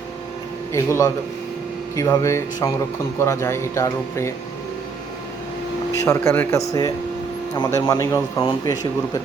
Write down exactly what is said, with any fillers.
এগুলো কিভাবে সংরক্ষণ করা যায় এটার উপরে সরকারের কাছে আমাদের মানিকগঞ্জ ভ্রমণ পিয়াসী গ্রুপের